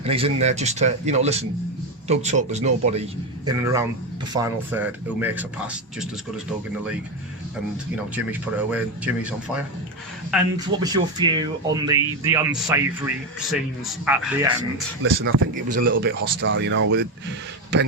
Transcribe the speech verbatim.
and he's in there just to, you know, listen, Doug Tuck, there's nobody in and around the final third who makes a pass just as good as Doug in the league. And, you know, Jimmy's put it away and Jimmy's on fire. And what was your view on the, the unsavoury scenes at the end? Listen, I think it was a little bit hostile, you know, with Ben